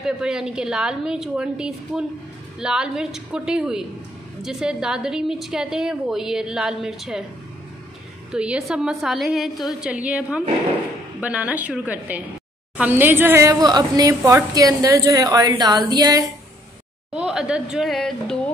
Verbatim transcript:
Paper यानी कि लाल मिर्च वन टीस्पून, लाल मिर्च कुटी हुई जिसे दादरी मिर्च कहते हैं वो ये लाल मिर्च है। तो ये सब मसाले हैं। तो चलिए अब हम बनाना शुरू करते हैं। हमने जो है वो अपने पॉट के अंदर जो है ऑयल डाल दिया है। दो अदद जो है दो